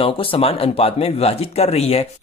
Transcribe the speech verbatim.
को समान अनुपात में विभाजित कर रही है।